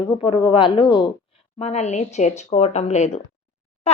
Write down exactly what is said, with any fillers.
ఇరుగు పొరుగు వాళ్ళు మనల్ని చేర్చుకోవటం లేదు.